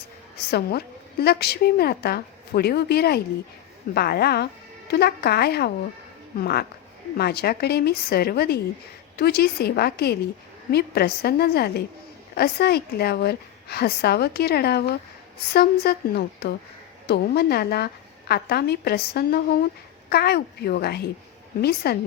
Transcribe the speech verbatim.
समोर लक्ष्मी माता पुढे उभी राहिली. बाळा, तुला काय हवं? माग, माझ्याकडे मी सर्व देईन. तुझी सेवा केली, मी प्रसन्न झाले. असं ऐकल्यावर हसावं की रडावं समजत नव्हतं. तो म्हणाला, आता मी प्रसन्न होऊन काय उपयोग आहे? मी संन्यास